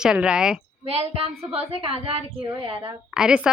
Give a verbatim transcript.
चल रहा है। वेलकम। सुबह से कहाँ जा रखे हो यार आप? अरे सब